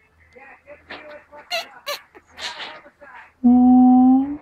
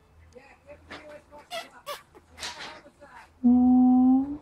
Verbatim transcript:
Mm.